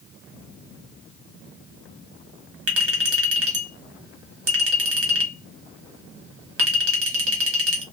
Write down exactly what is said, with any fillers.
(no speech)